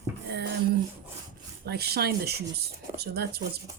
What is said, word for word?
um, like shine the shoes. So that's what's